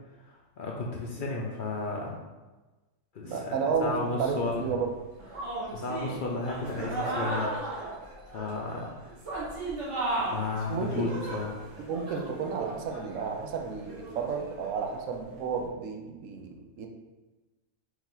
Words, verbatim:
آه، كنت في السينما ف لا انا الس- اول ما ساعة اتفرجت ونص عليه في ولا السينما برضه. ساعة ونص ولا حاجة كنت خايف أصلا برضه. ف算计的吧？ما حبيتهوش ممكن بصراحة. ممكن تكون على حسب ال- على حسب الخطر، او على حسب هو بي بي